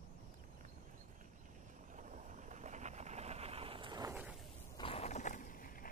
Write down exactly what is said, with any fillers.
(no speech)